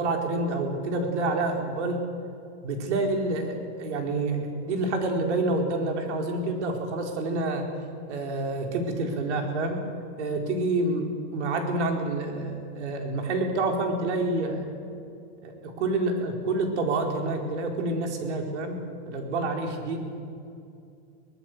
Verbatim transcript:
طالعه ترند او كده بتلاقي عليها اقبال، بتلاقي يعني دي الحاجه اللي باينه قدامنا، احنا عاوزين كبده فخلاص خلينا آه كبده الفلاح فاهم. آه تيجي معدي من عند المحل بتاعه فاهم، تلاقي كل كل الطبقات هناك، تلاقي كل الناس هناك فاهم، الاقبال عليه شديد.